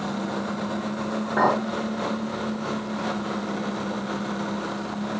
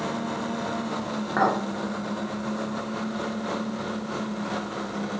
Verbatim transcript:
(no speech)